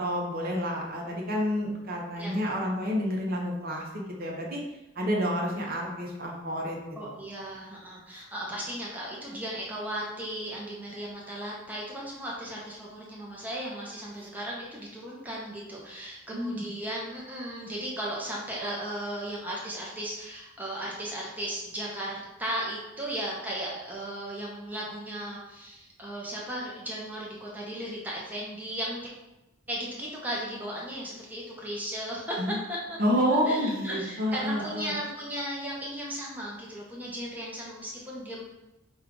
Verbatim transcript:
Oh bolehlah, eee, tadi kan Iya. katanya orang tuanya dengerin lagu klasik gitu ya, berarti ada dong harusnya artis favorit Oh gitu? iya, heeh, heeh, pastinya Kak, itu Dian Ekawati, Andi Maria Matalata, itu kan semua artis-artis favoritnya mama saya yang masih sampai sekarang itu diturunkan gitu. Mmm. Kemudian mhm, jadi kalau sampai, eee eee, yang artis-artis, eee, artis-artis Jakarta itu ya kayak, eee, yang lagunya, eee, siapa, Januari di Kota Dili, Rita Effendy, yang kayak gitu-gitu Kak, jadi bawaannya yang seperti itu, Chrisye. Mhm, oh gitu, Karena heeh heeh. punya punya yang ini yang sama gitu loh, punya genre yang sama meskipun dia